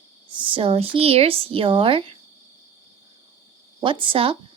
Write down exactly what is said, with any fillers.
So here's your WhatsApp